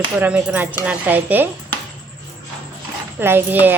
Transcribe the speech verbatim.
కూర మీకు నచ్చినట్టయితే లైక్ చేయండి.